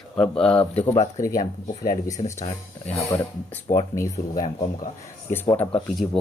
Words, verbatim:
और देखो बात करें कि एम कॉम को फिलहाल एडमिशन स्टार्ट यहाँ पर स्पॉट नहीं शुरू हुआ एम कॉम का। ये स्पॉट आपका पीजी